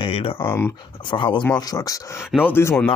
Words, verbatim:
made um, for Hot Wheels monster trucks. No, these will not